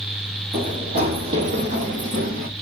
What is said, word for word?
(no speech)